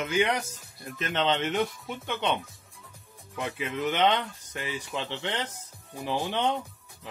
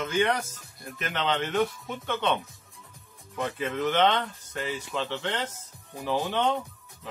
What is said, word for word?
Buenos días, en tienda mariluz punto com. Cualquier duda, seis cuatro tres uno uno